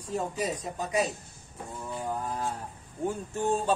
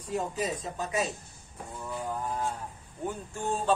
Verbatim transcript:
Si oke, siap pakai. Wah, untuk